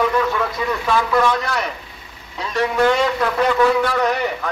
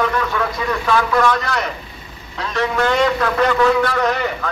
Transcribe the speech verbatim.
सुरक्षित स्थान पर आ जाए। बिल्डिंग में कृपया कोई न रहे।